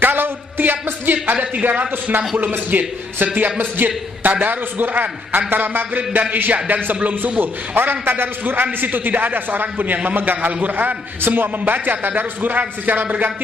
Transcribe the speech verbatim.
Kalau tiap masjid ada tiga ratus enam puluh masjid, setiap masjid tadarus Quran antara maghrib dan isya dan sebelum subuh. Orang tadarus Quran di situ tidak ada seorang pun yang memegang Al-Quran. Semua membaca tadarus Quran secara berganti.